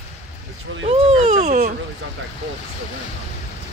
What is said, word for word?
It's really, it's, our temperature really is not that cold. It's the wind.